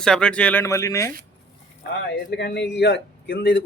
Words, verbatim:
separate చేయాలండి మళ్ళీ ఎట్లకండి ఇక కింద ఇది